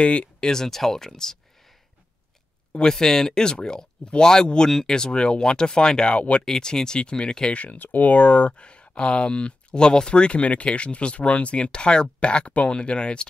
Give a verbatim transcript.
is intelligence within Israel. Why wouldn't Israel want to find out what A T and T Communications or um, Level three Communications, which runs the entire backbone of the United States